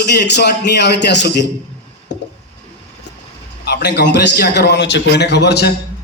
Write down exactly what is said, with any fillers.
સુધી એકસો આઠ નહીં આવે ત્યાં સુધી આપણે કમ્પ્રેસ ક્યાં કરવાનું છે કોઈને ખબર છે?